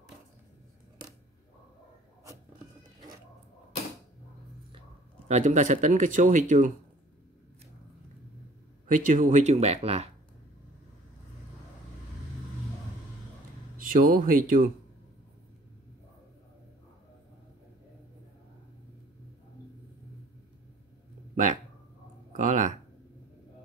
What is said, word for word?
Rồi chúng ta sẽ tính cái số huy chương. Huy chương huy chương bạc là số huy chương bạc có là